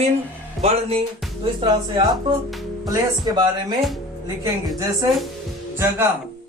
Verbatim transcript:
Werdnig, तो इस तरह से आप प्लेस के बारे में लिखेंगे, जैसे जगह,